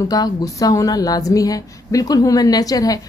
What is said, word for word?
उनका गुस्सा होना लाजमी है, बिल्कुल ह्यूमन नेचर है।